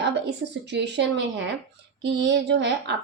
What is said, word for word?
अब इस सिचुएशन में है कि ये जो है आप